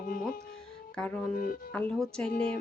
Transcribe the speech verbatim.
রহমত। কারণ আল্লাহ চাইলে